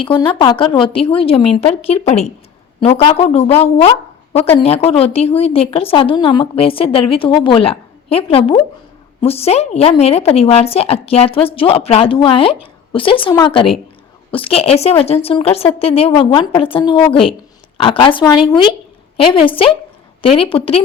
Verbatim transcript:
को न पाकर रोती हुई जमीन पर गिर पड़ी। नौका को डूबा हुआ वह कन्या को रोती हुई देखकर साधु नामक वैश्य द्रवित हो बोला, हे प्रभु, मुझसे या मेरे परिवार से अज्ञातवश जो अपराध हुआ है उसे क्षमा करे। उसके ऐसे वचन सुनकर सत्यदेव भगवान प्रसन्न हो गए। आकाशवाणी हुई, हे वैश्य, तेरी पुत्री